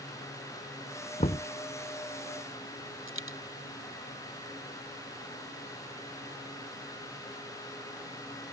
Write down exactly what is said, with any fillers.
(no speech)